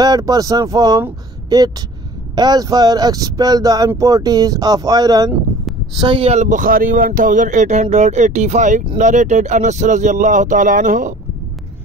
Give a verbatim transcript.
bad person from it, as fire expel the impurities of iron. Sahih al-Bukhari one thousand eight hundred eighty-five, narrated Anas radiyallahu ta'ala anhu.